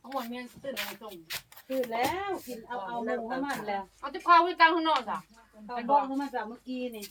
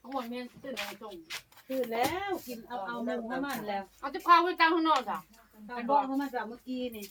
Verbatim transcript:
ทั้งหมดเนี่ยตื่นอะไรตรงตื่นแล้วกินเอาเอาหมูเข้ามาแล้วเอาจะพาไปกลางข้างนอกจ้ะไปบอกเข้ามาจากเมื่อกี้นี่